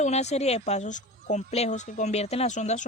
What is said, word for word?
Una serie de pasos complejos que convierten las ondas